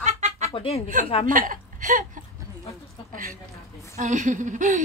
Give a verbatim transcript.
Ako din, hindi ko sama.